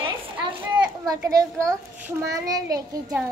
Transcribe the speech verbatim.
अब बकरे को घुमाने लेके जाओ।